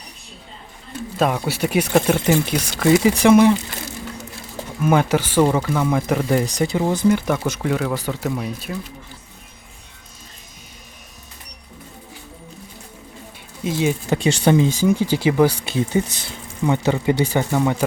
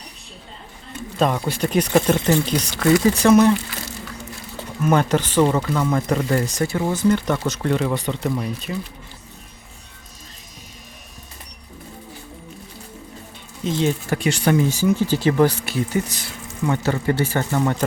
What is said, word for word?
Так, ось такі скатертинки з китицями. Метр сорок на метр десять розмір. Також кольори в асортименті. І є такі ж самісінькі, тільки без китиць. Метр п'ятдесят на метр